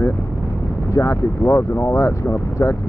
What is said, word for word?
jacket, gloves, and all that's going to protect you.